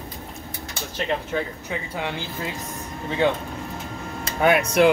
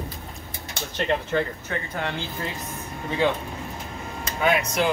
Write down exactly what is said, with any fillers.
Let's check out the Traeger. Traeger time, eat drinks. Here we go. All right, so